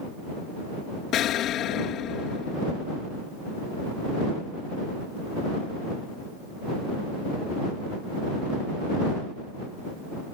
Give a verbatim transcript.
(no speech)